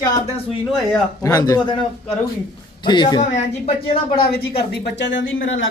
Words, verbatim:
ਚਾਰ ਦਿਨ ਸੂਈ ਨੂੰ ਹੋਏ ਆ, ਹੋਰ ਦੋ ਦਿਨ ਕਰੂਗੀ। ਠੀਕ ਹੈ ਭਾਵੇਂ ਜੀ ਬੱਚੇ ਦਾ ਬੜਾ ਵਿੱਚ ਹੀ ਕਰਦੀ, ਬੱਚਾ ਦੇ ਆਂਦੀ ਮੇਰਾ